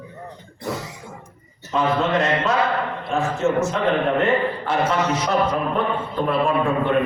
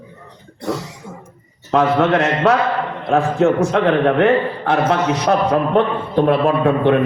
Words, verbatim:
পাঁচ ভাগের এক ভাগ রাষ্ট্রীয় কোষাগারে যাবে, আর বাকি সব সম্পদ তোমরা বন্টন করে